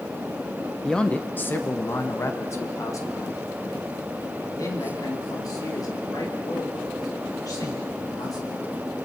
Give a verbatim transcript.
Beyond it, several minor rapids were passed by. Then they came upon a series of great waterfalls which seemed